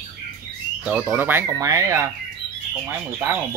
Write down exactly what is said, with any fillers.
tụi tụi nó bán con máy con máy mười tám